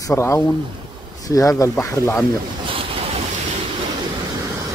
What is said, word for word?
فرعون في هذا البحر العميق.